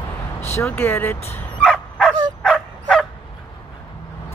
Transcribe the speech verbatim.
She'll get it.